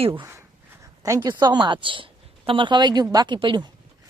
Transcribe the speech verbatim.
Thank you so much. તમારે ખવાઈ ગયું બાકી પડ્યું